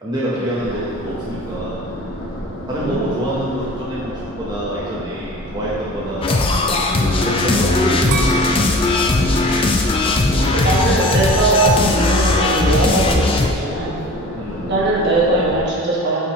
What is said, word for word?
담배가 기여하는 거 없으니까 다른 거 뭐 좋아하는 거 도전해보고 싶거나 예전에 좋아했던 거나 나는 내가 이거 진짜 잘하는